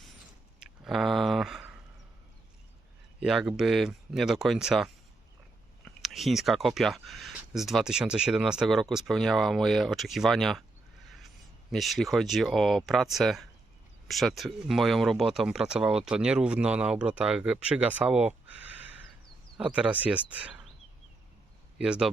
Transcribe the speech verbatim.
a jakby nie do końca chińska kopia z dwa tysiące siedemnastego roku spełniała moje oczekiwania, jeśli chodzi o pracę. Przed moją robotą pracowało to nierówno, na obrotach przygasało, a teraz jest, jest dobrze.